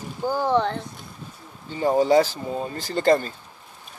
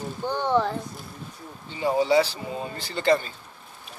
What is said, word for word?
Boy. You know, oh, that's more. Let me see, look at me.